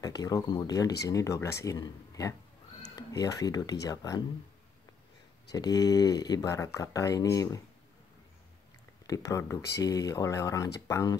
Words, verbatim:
Dekiro, kemudian di sini dua belas in ya. Ya video di Japan. Jadi ibarat kata ini diproduksi oleh orang Jepang,